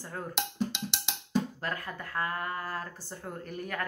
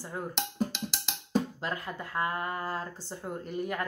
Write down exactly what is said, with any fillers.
سحور برحة حار كسحور اللي يعرف